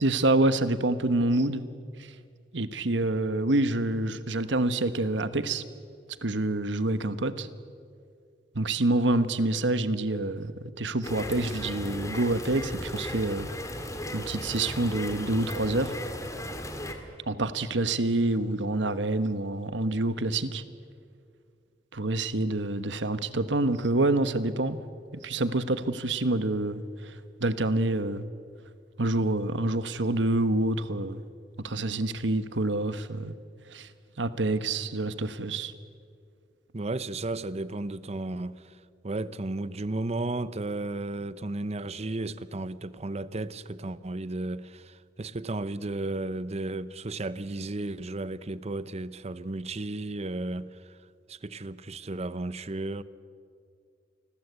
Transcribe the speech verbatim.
C'est ça, ouais, ça dépend un peu de mon mood. Et puis, heu, oui, je je j'alterne aussi avec, heu, Apex, parce que je je joue avec un pote. Donc s'il m'envoie un petit message, il me dit euh, t'es chaud pour Apex, je lui dis go Apex, et puis on se fait euh, une petite session de deux ou trois heures en partie classée ou en arène ou en, en duo classique pour essayer de, de faire un petit top un. Donc euh, ouais, non, ça dépend. Et puis ça me pose pas trop de soucis moi de d'alterner euh, un jour un jour sur deux ou autre euh, entre Assassin's Creed, Call of, euh, Apex, The Last of Us. Ouais, c'est ça, ça dépend de ton, ouais, ton mood du moment, ta- ton énergie. Est-ce que tu as envie de te prendre la tête? Est-ce que tu as envie de, est-ce que tu envie de, de sociabiliser, de jouer avec les potes et de faire du multi? euh, Est-ce que tu veux plus de l'aventure?